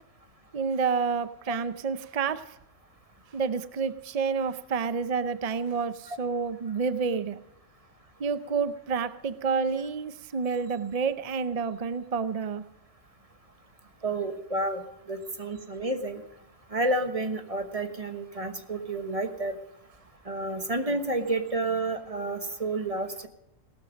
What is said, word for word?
In the Cramson scarf, the description of Paris at the time was so vivid. You could practically smell the bread and the gunpowder. Oh, wow, that sounds amazing. I love when author can transport you like that. Uh, sometimes I get uh, uh, so lost.